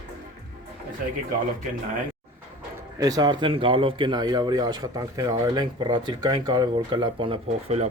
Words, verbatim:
Es eigentlich egal auf genau. Es arten egal auf genau, aber ja, ich habe gedacht, ja, lenk praat il kein kal vol kala pona phofela